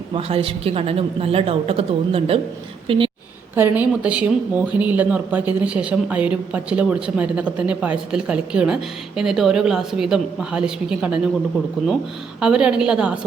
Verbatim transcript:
മഹാലക്ഷ്മിക്ക് കണ്ണനും നല്ല ഡൗട്ടൊക്കെ തോന്നുന്നുണ്ട്. പിന്നെ കരുണയും മുത്തശ്ശിയും മോഹിനി ഇല്ലെന്ന് ഉറപ്പാക്കിയതിന് ശേഷം ആ ഒരു പച്ചില പൊടിച്ച മരുന്നൊക്കെ തന്നെ പായസത്തിൽ കലക്കുകയാണ്. എന്നിട്ട് ഓരോ ഗ്ലാസ് വീതം മഹാലക്ഷ്മിക്കും കണ്ണനും കൊണ്ട് കൊടുക്കുന്നു. അവരാണെങ്കിൽ അത് ആസ്വദിച്ചു